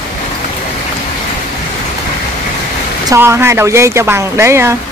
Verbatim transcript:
So hai đầu dây cho bằng để